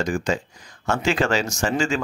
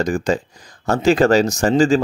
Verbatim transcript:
జరుగుతాయి. అంతే కదా, ఆయన సన్నిధి